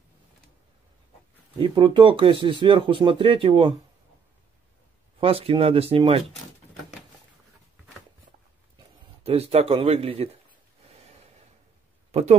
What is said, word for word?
И пруток, если сверху смотреть его, фаски надо снимать. То есть так он выглядит. Потом